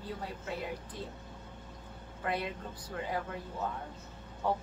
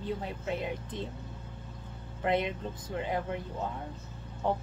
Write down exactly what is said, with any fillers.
You, my prayer team, prayer groups, wherever you are.